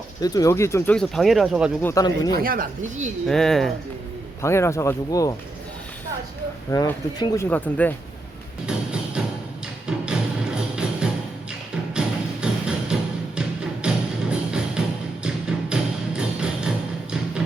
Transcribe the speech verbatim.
좀 여기 좀 저기서 방해를 하셔가지고 다른 에이, 분이 방해하면 안 되지. 네, 방해를 하셔가지고 네, 그때 친구신 것 같은데.